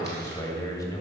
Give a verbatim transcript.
It's right there, you know?